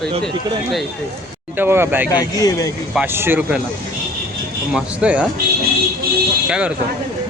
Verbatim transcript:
इथं बघा बॅगी पाचशे रुपयाला मस्त आहे. हा काय करतो